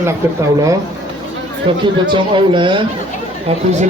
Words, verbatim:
lạc tiệp tàu đó có khi bên trong Âu là à,